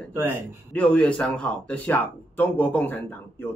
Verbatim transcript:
对，六月三号的下午，中国共产党有